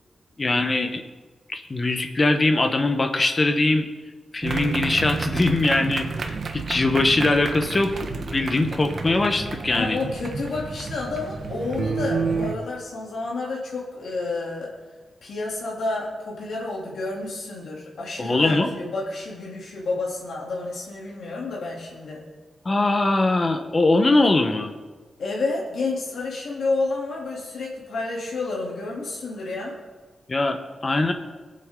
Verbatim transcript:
Yani müzikler diyeyim, adamın bakışları diyeyim, filmin gidişatı diyeyim yani hiç yılbaşıyla alakası yok. Bildiğin korkmaya başladık Ama yani. o kötü bakışlı adamın oğlu da bu aralar son zamanlarda çok e, piyasada popüler oldu, görmüşsündür. Aşırı Oğlu mu? benziyor bakışı gülüşü babasına. Adamın ismini bilmiyorum da ben şimdi. Aa, o onun oğlu mu? Evet, genç sarışın bir oğlan var, böyle sürekli paylaşıyorlar, onu görmüşsündür ya. Ya aynen.